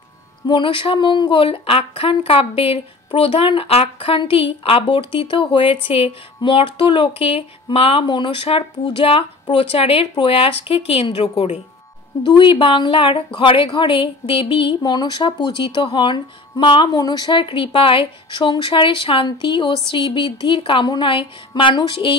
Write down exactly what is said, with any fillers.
মনসামঙ্গল আখ্যান কাব্যের প্রধান আখ্যানটি আবর্তিত হয়েছে মর্তলোকে মা মনসার পূজা প্রচারের প্রয়াসকে কেন্দ্র করে। দুই বাংলার ঘরে ঘরে দেবী মনসা পূজিত হন। মা মনসার কৃপায় সংসারে শান্তি ও শ্রীবৃদ্ধির কামনায় মানুষ এই